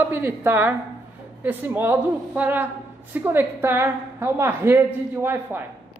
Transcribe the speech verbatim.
habilitar esse módulo para se conectar a uma rede de Wi-Fi.